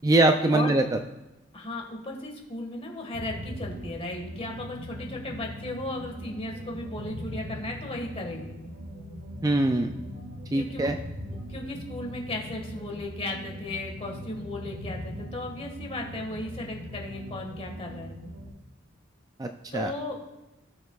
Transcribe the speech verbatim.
ये आपके मन में और रहता था। हाँ, ऊपर से स्कूल में ना वो हायरार्की चलती है, राइट? कि आप अगर छोटे-छोटे बच्चे हो, अगर सीनियर्स को भी बोली-चूड़ियाँ करना है तो वही करेंगे। हुँ, क्योंकि ठीक वो है। क्योंकि स्कूल में कैसेट्स वो लेके आते थे, कॉस्ट्यूम वो लेके आते थे, तो ऑब्वियस सी बात है वही सेलेक्ट करेंगे कौन क्या कर रहा है। अच्छा। तो